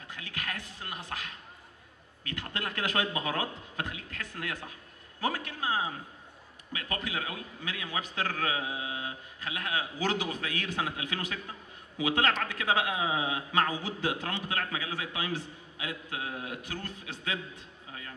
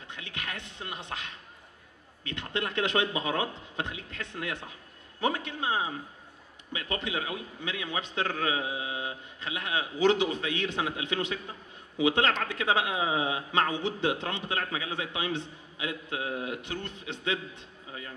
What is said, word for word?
فتخليك حاسس انها صح. بيتحط لها كده شويه مهارات فتخليك تحس ان هي صح. المهم الكلمه بقت بوبيلر قوي. مريم ويبستر خلاها وورد اوف ذا يير سنه ألفين وستة، وطلع بعد كده بقى مع وجود ترامب طلعت مجله زي التايمز قالت تروث از ديد، يعني